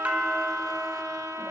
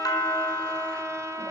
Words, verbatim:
(no speech)